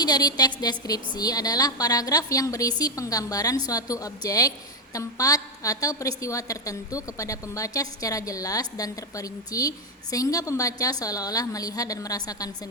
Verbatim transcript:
Dari teks deskripsi adalah paragraf yang berisi penggambaran suatu objek, tempat, atau peristiwa tertentu kepada pembaca secara jelas dan terperinci, sehingga pembaca seolah-olah melihat dan merasakan sendiri.